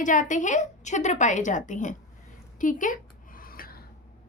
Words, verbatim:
जाते हैं, छिद्र पाए जाते हैं। ठीक है,